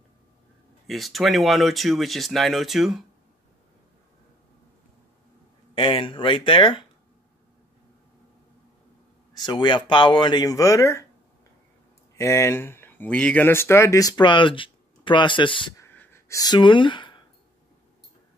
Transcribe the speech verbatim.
is twenty-one oh two, which is nine oh two. And right there. So we have power on the inverter. And we're gonna start this pro process soon.